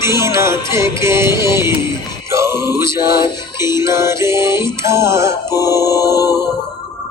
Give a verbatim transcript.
Medina থেকে রওজার কিনারে থাকবো।